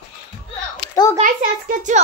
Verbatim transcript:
তো গাইস আজকে